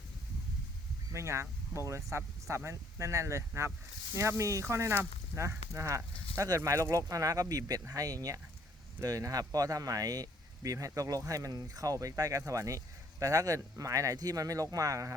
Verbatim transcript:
ไม่ง้างบอกเลยซับสับให้แน่นๆเลยนะครับนี่ครับมีข้อแนะนำนะนะฮะถ้าเกิดหมายลกๆนะนะก็บีบเบ็ดให้อย่างเงี้ยเลยนะครับก็ถ้าหมายบีบให้ลกๆให้มันเข้าไปใต้การสว่านนี้แต่ถ้าเกิดหมายไหนที่มันไม่ลกมากนะครับ